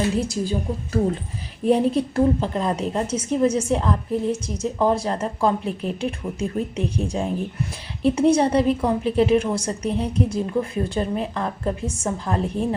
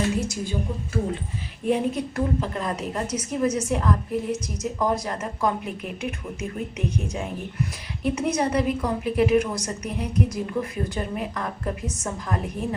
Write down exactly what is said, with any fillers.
गंदी चीज़ों को तूल यानी कि तूल पकड़ा देगा, जिसकी वजह से आपके लिए चीज़ें और ज़्यादा कॉम्प्लिकेटेड होती हुई देखी जाएंगी। इतनी ज़्यादा भी कॉम्प्लिकेटेड हो सकती हैं कि जिनको फ्यूचर में आप कभी संभाल ही ना